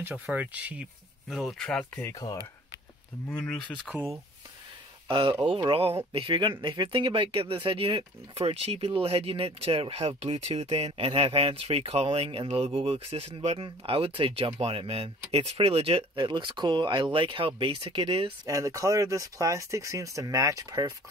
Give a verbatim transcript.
for a cheap little track day car. The moonroof is cool. Uh, overall, if you're gonna, if you're thinking about getting this head unit for a cheapy little head unit to have Bluetooth in and have hands-free calling and the little Google Assistant button, I would say jump on it, man. It's pretty legit. It looks cool. I like how basic it is, and the color of this plastic seems to match perfectly